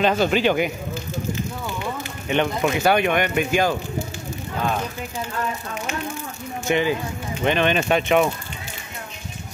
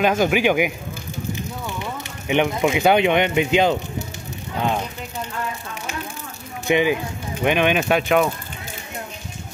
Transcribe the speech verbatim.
¿No le das sombrilla o qué? No. La, porque estaba yo venciado. Ah. Chévere. Bueno, bueno, está, chao.